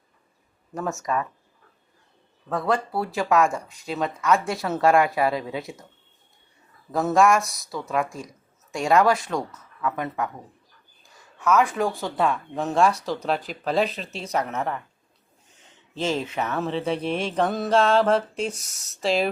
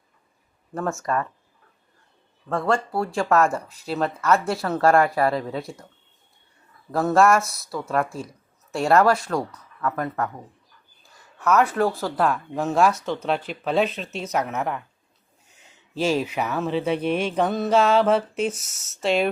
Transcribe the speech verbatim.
नमस्कार. भगवत्पूज्यपाद श्रीमद आद्य शंकराचार्य विरचित गंगा स्तोत्रातील तेरावा श्लोक आपण पाहू. हा श्लोकसुद्धा गंगा स्तोत्राची फलश्रुती सांगणारा आहे. येषां हृदये गंगा भक्तिस्ते